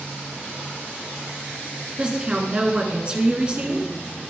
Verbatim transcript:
Does the Count know what answer you received?